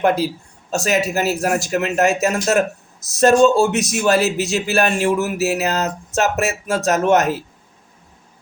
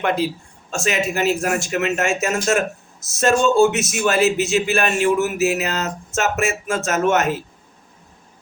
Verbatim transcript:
पाटील असं या ठिकाणी एक जणांची कमेंट आहे। त्यानंतर सर्व ओबीसी वाले बीजेपीला निवडून देण्याचा प्रयत्न चालू आहे।